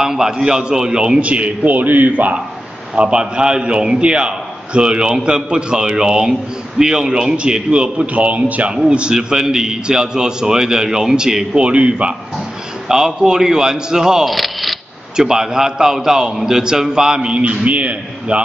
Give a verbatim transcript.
方法就叫做溶解过滤法，啊，把它溶掉，可溶跟不可溶，利用溶解度的不同，将物质分离，这叫做所谓的溶解过滤法。然后过滤完之后，就把它倒到我们的蒸发皿里面，然后